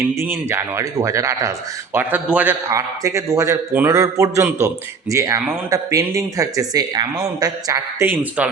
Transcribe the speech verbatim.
ending in January দু হাজার আঠাশ, অর্থাৎ দু হাজার আট থেকে দু হাজার পনেরোর পর্যন্ত যে অ্যামাউন্টটা পেন্ডিং থাকছে সে অ্যামাউন্টটা চারটে ইনস্টল